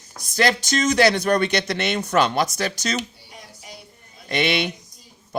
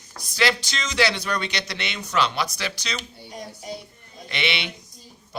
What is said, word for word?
Step two then is where we get the name from. What's step two? A. A.